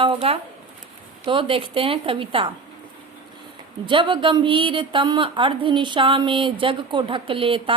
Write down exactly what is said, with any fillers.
होगा। तो देखते हैं कविता। जब गंभीरतम अर्धनिशा में जग को ढक लेता